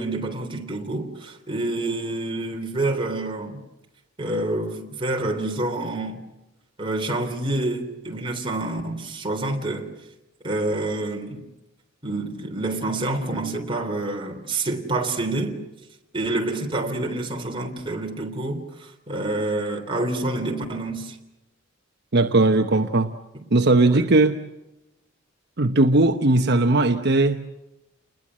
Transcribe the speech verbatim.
l'indépendance du Togo et vers, euh, euh, vers euh, disons, euh, janvier mille neuf cent soixante, euh, les Français ont commencé par, euh, cé- par céder. Et le vingt-sept avril mille neuf cent soixante, le Togo euh, a eu son indépendance. D'accord, je comprends. Donc ça veut dire Oui. que le Togo initialement était